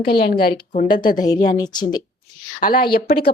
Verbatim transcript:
కళ్యాణ్ గారికి కొండంత ధైర్యాన్ని ఇచ్చింది. అలా ఎప్పటికప్పుడు